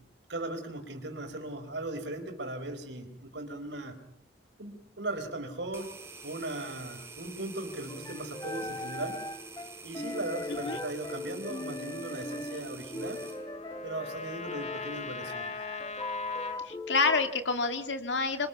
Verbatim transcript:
Cada vez como que intentan hacerlo algo diferente para ver si encuentran una, una receta mejor o una, un punto que les guste más a todos en general. Y sí, la verdad es que la neta ha ido cambiando, manteniendo la esencia original, pero pues, añadiéndole pequeñas variaciones. Claro, y que como dices, ¿no? Ha ido